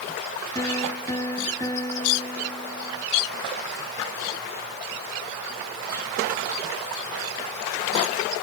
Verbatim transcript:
(no speech)